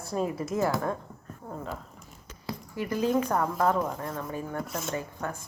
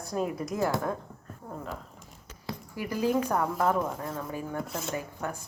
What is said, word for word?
ഇഡ്ഡലിയാണ്. ഉണ്ടോ, ഇഡ്ഡലിയും സാമ്പാറുമാണ് നമ്മുടെ ഇന്നത്തെ ബ്രേക്ക്ഫാസ്റ്റ്.